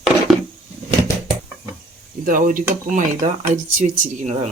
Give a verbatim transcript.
ഇത് ഒരു കപ്പ് മൈദ അരിച്ച് വെച്ചിരിക്കുന്നതാണ്.